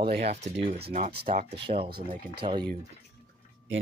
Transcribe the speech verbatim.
All they have to do is not stock the shelves, and they can tell you